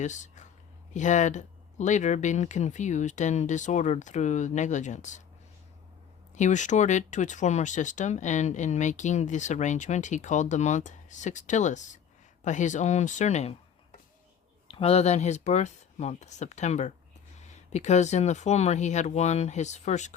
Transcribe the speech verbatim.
he had later been confused and disordered through negligence. He restored it to its former system, and in making this arrangement he called the month Sextilis by his own surname, rather than his birth month, September, because in the former he had won his first